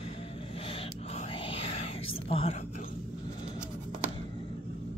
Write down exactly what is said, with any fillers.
Here's the bottom.